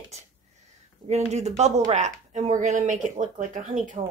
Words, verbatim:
We're going to do the bubble wrap, and we're going to make it look like a honeycomb.